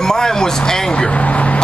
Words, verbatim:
Mine was anger.